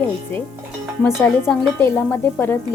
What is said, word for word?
घ्यायचे। मसाले चांगले तेलामध्ये परतले